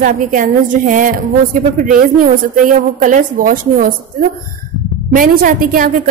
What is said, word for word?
आपके कैनवस जो है वो उसके ऊपर फिर रेज नहीं हो सकते या वो कलर्स वॉश नहीं हो सकते। तो मैं नहीं चाहती कि आपके